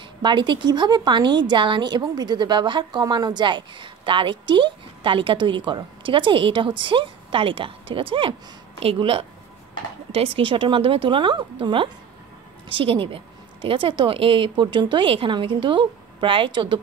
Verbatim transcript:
বাড়িতে কিভাবে পানি, জ্বালানি এবং বিদ্যুতের ব্যবহার কমানো যায় তার একটি তালিকা তৈরি করো। ঠিক আছে, এটা হচ্ছে তালিকা। ঠিক আছে, এগুলো এটা স্ক্রিনশটের মাধ্যমে তুলে নাও, তোমরা শিখে নিবে। ঠিক আছে, তো এই পর্যন্তই। এখানে আমি কিন্তু প্রায় চোদ্দো